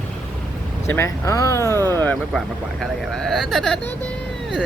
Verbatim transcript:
ใช่ไหมเออไม่กวาดมากวาดอะไรกัน